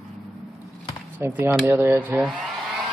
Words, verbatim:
Same thing on the other edge here.